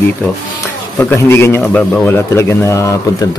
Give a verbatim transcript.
dito. Pagka hindi ganyan kababa, wala talaga na puntan